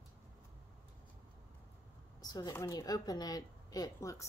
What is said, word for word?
so that when you open it, it looks